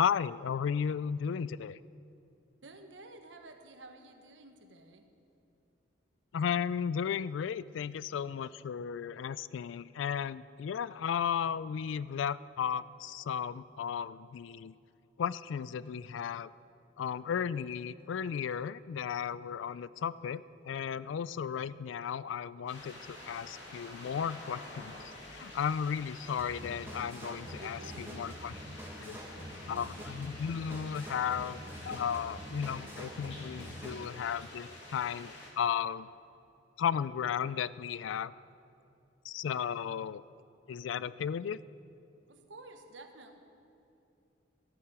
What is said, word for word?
Hi, how are you doing today? Doing good. How about you? How are you doing today? I'm doing great. Thank you so much for asking. And yeah, uh, we've left off some of the questions that we have um early earlier that were on the topic. And also right now, I wanted to ask you more questions. I'm really sorry that I'm going to ask you more questions. Uh, we do have, uh, you know, I think we do have this kind of common ground that we have. So, is that okay with you? Of course, definitely.